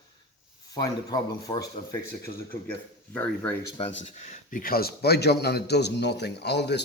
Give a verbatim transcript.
find the problem first and fix it, because it could get very, very expensive. Because by jumping on it does nothing. All this